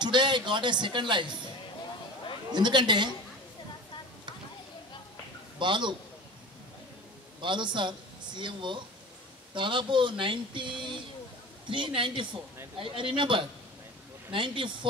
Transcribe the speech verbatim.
Today I got a second life. ఎందుకంటే Balu Balu sir CMO దాదాపు ninety three ninety four I remember ninety four